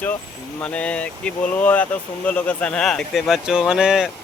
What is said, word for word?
মানে কি বলবো, এত সুন্দর লোকেশন। হ্যাঁ দেখতে পাচ্ছ, মানে